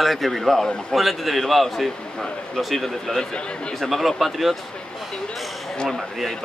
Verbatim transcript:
Athletic de Bilbao, a lo mejor. Un Athletic de Bilbao, sí. Vale. Los Eagles de Filadelfia. Y se llaman los Patriots como el Madrid y todo.